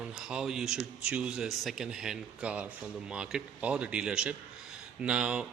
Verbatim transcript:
on how you should choose a second-hand car from the market or the dealership. Now